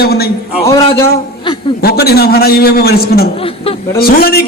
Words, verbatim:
ఉన్నాయి. ఓ రాజా ఒక్కటి నా మన ఇవేమో పడుచుకున్నారు చూడని